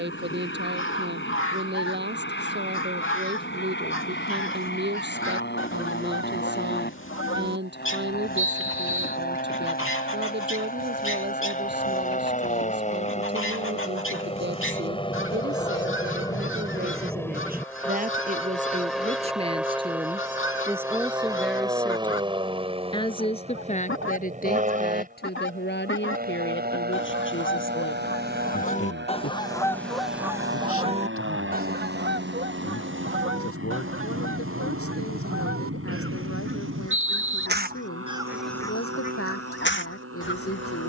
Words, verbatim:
For the entire camp. When they last saw their great leader become a mere speck on the mountainside and finally disappear altogether, while the Jordan as well as other smaller streams fall continually into the Dead Sea, it is said that the Hebrew raises a leader. That it was a rich man's tomb is also very certain, as is the fact that it dates back to the Herodian period in which Jesus lived. One of the first things noted as the writer went into the tomb was the fact that it is a Jewish